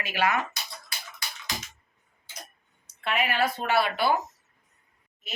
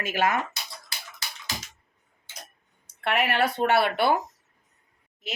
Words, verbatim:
பண்ணிக்கலாம். கடாய் நல்லா சூடாகட்டும்.